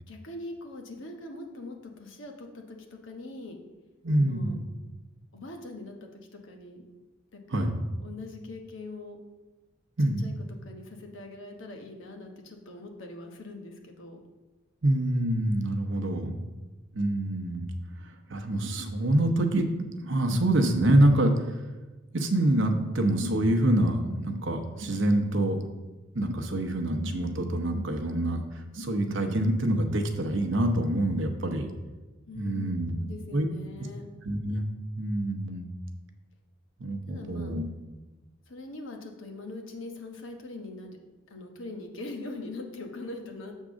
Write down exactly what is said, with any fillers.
逆にこう自分がもっともっと年を取った時とかに、うんうんうあの、ん。おばあちゃんになった時とかに、なんかはい。同じ経験をちっちゃい子うん。とかにさせてあげられたらいいななんてちょっと思ったりはするんですけど。うーん、なるほど。うーん。いやでもその時、まあ、そうですね、なんか、いつになってもそういう風な、なんか自然と、なんかそういう風な地元となんかいろんな、そういう体験っていうのができたらいいなと思うので、やっぱり、うーうーん、ん、ですよそういうですね。ね。うーん。なるほただまあ、ど。それにはちょっと今のうちに山菜採りになるあの、採りに行けるようになっておかないとな